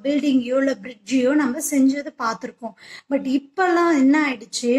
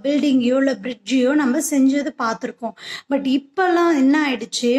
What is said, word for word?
பில்டிங்கையோ இல்லை பிரிட்ஜையோ நம்ம செஞ்சது பார்த்துருக்கோம். பட் இப்போல்லாம் என்ன ஆயிடுச்சு,